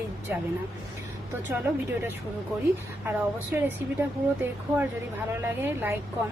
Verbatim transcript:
যাবে না। তো চলো ভিডিওটা শুরু করি, আর অবশ্যই রেসিপিটা পুরো দেখো, আর যদি ভালো লাগে লাইক কমেন্ট